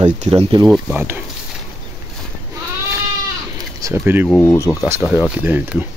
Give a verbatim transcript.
Ritirante do outro lado. Isso é perigoso, uma cascavel aqui dentro.